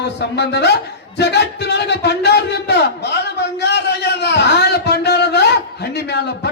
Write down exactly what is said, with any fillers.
ಸಂಬಂಧದ ಜಗತ್ತಿನೊಳಗ ಭಂಡಾರದಿಂದ ಬಾಳ ಬಂಗಾರ ಬಾಳ ಭಂಡಾರದ ಹಣ್ಣಿ ಮ್ಯಾಲ